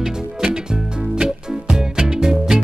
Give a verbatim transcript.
(no speech)